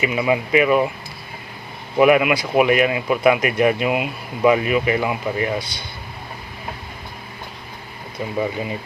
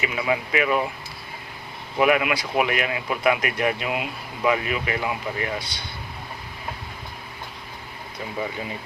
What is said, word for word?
Team naman, pero wala naman sa kulay yan. Importante dyan yung value, kailangan parehas. Ito yung value nito.